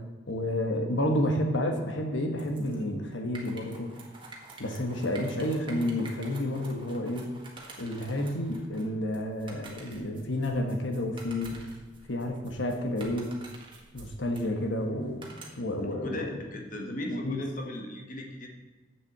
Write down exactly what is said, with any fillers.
وبرضه باحب عارف باحب إيه، باحب الخليجي برضه، بس مش مش أي خليجي، الخليجي برضه اللي هو إيه، الهادي ال- اللي فيه نغمة كده، وفيه في عارف مشاعر كده إيه، نوستالجيا كده و... و... و... الجداد الج- ده ده مين في الجداد؟ و... طب ال- الجيل الجديد